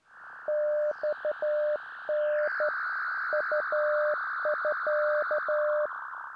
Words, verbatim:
(no speech)